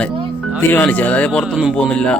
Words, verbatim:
തീരുമാനിച്ചത്. അതായത് പുറത്തൊന്നും പോകുന്നില്ല,